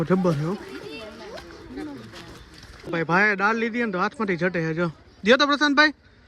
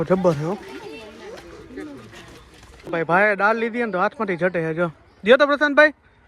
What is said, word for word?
જબર છે હો ભાઈ. ભાઈ દાળ લીધી ને તો હાથમાંથી જટે છે. જો દો તો પ્રશાંતભાઈ.